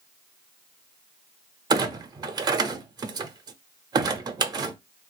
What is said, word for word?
(no speech)